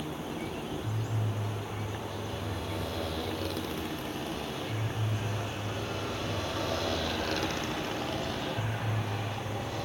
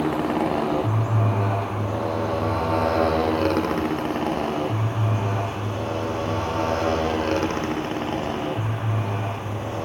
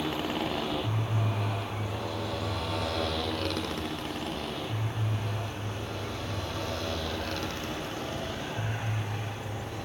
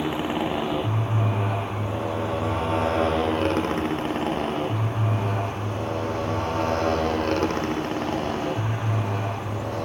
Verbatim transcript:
(no speech)